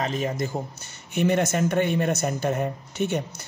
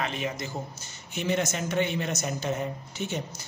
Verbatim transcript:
लिया। देखो ए मेरा सेंटर है, ए मेरा सेंटर है, ठीक है।